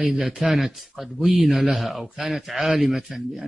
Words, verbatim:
إذا كانت قد بين لها أو كانت عالمة بأن